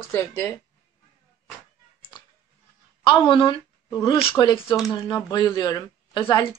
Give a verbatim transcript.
sevdi. Avon'un ruj koleksiyonlarına bayılıyorum. Özellikle